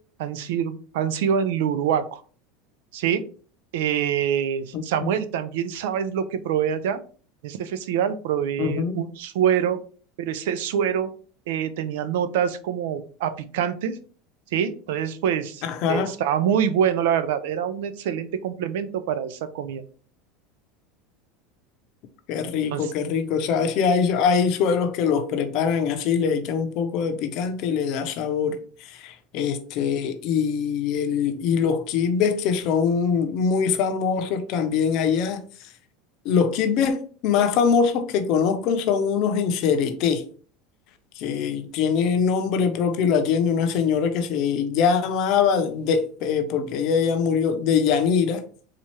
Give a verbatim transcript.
han sido, han sido en Luruaco, ¿sí? Eh, Samuel, ¿también sabes lo que provee allá? Este festival provee uh-huh. un suero, pero este suero eh, tenía notas como a picantes, ¿sí? Entonces, pues, eh, estaba muy bueno, la verdad. Era un excelente complemento para esa comida. Qué rico, Entonces, qué rico. ¿Sabes si hay, hay sueros que los preparan así, le echan un poco de picante y le da sabor? Este, y, el, y los kibbes que son muy famosos también allá. Los kibbes más famosos que conozco son unos en Cereté, que tiene nombre propio la tienda, una señora que se llamaba, de, eh, porque ella ya murió, de Yanira,